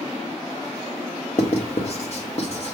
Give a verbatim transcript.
(no speech)